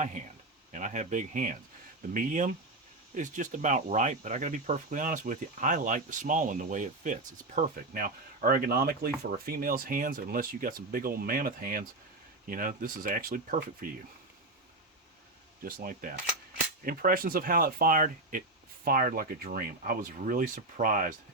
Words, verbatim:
my hand, and I have big hands. The medium is just about right, but I gotta be perfectly honest with you, I like the small one the way it fits. It's perfect. Now, ergonomically for a female's hands, unless you got some big old mammoth hands, you know, this is actually perfect for you. Just like that. Impressions of how it fired, it fired like a dream. I was really surprised